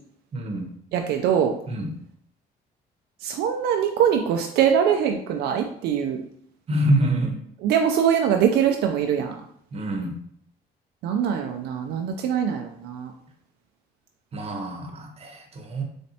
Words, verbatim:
やけど、うん、そんなニコニコしてられへんくないっていうでもそういうのができる人もいるやん、うん、なんなんやろうな、何の違いなんやろうな。まあね、どう